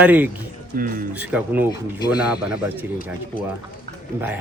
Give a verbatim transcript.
aregi kusvika kuno kundiona hapa nabazirenga achipuwa imba